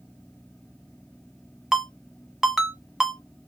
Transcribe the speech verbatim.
(no speech)